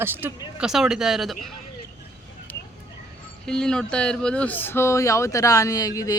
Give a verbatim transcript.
ಅಷ್ಟು ಕಸ ಹೊಡಿತಾ ಇರೋದು. ಇಲ್ಲಿ ನೋಡ್ತಾ ಇರ್ಬೋದು. ಸೊ ಯಾವ ಥರ ಹಾನಿಯಾಗಿದೆ